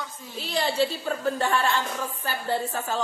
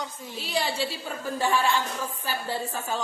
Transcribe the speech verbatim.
Iya, jadi perbendaharaan resep dari Sasa